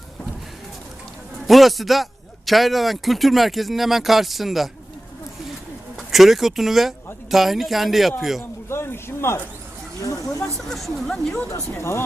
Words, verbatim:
Burası da Çayıralan Kültür Merkezi'nin hemen karşısında. Çörek otunu ve tahini kendi yapıyor.